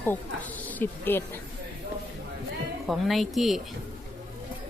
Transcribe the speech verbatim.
หกสิบเอ็ดของไนกี้